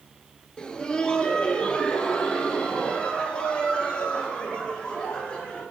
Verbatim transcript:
(no speech)